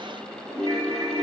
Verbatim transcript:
(no speech)